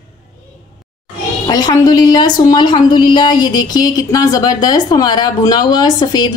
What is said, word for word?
अल्हम्दुलिल्लाह सुम्मा अल्हम्दुलिल्लाह। ये देखिए कितना ज़बरदस्त हमारा भुना हुआ सफ़ेद